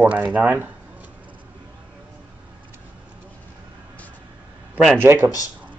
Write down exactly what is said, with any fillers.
four ninety-nine. Brandon Jacobs,